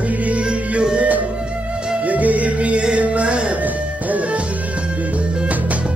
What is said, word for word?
Need your help. You gave me a mind and a key.